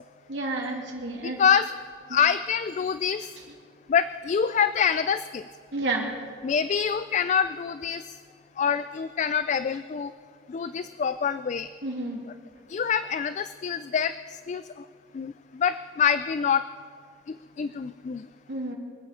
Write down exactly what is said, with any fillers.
Yeah, actually, and Because I can do this, but you have the another skills. yeah, Maybe you cannot do this, or you cannot able to do this proper way. But mm-hmm. you have another skills that skills, but might be not into me. Mm-hmm.